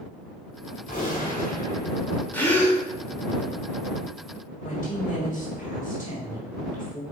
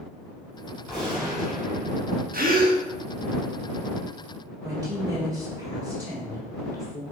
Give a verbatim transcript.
Twenty minutes past ten.